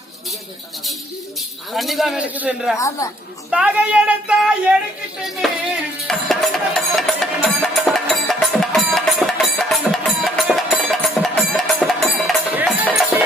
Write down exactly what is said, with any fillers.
தண்ணிதான் எடுக்குதுன்ற தாக எடுத்தா எடுக்கிட்டு